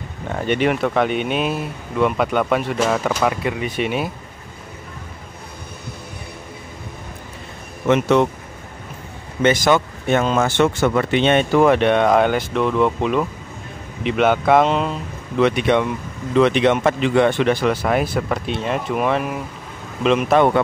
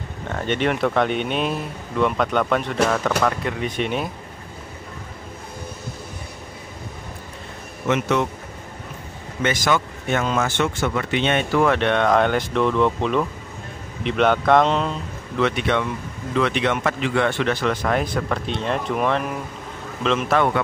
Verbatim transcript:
Nah, jadi untuk kali ini dua empat delapan sudah terparkir di sini. Untuk besok yang masuk sepertinya itu ada A L S dua dua puluh. Di belakang dua tiga empat juga sudah selesai sepertinya, cuman belum tahu kapan